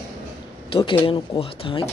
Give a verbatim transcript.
Tô querendo cortar aqui.